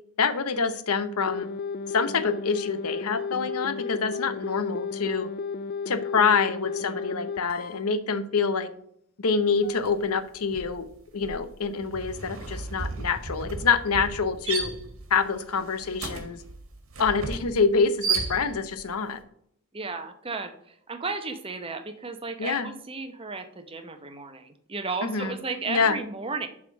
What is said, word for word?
that really does stem from some type of issue they have going on because that's not normal to to pry with somebody like that and, and make them feel like they need to open up to you, you know, in, in ways that are just not natural. Like it's not natural to have those conversations on a day-to-day basis with friends. It's just not. Yeah, good. I'm glad you say that because, like, I Yeah. will see her at the gym every morning, you know? So it was Mhm. like every Yeah. morning.